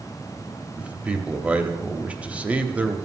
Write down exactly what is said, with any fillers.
If the people of Idaho wish to save their